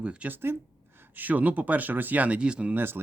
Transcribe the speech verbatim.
частин, що, ну, по-перше, росіяни дійсно нанесли